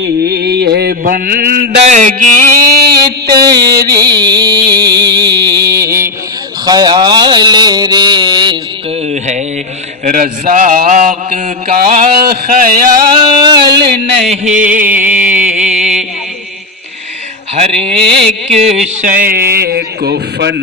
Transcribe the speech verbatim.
ये बंदगी तेरी ख्याल रिज़्क़ है, रज़ाक़ का ख्याल नहीं। हर एक शय को फन